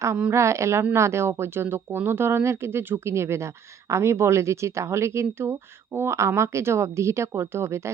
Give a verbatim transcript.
আমরা অ্যালার্ম না দেওয়া পর্যন্ত কোনো ধরনের কিন্তু ঝুঁকি নেবে না। আমি বলে দিচ্ছি তাহলে কিন্তু ও আমাকে জবাবদিহিটা করতে হবে। তাই